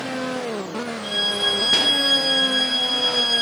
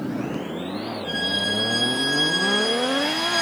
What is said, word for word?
(no speech)